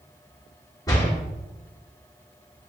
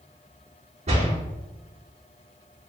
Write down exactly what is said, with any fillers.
(no speech)